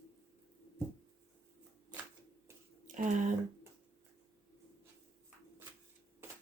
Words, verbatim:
Е,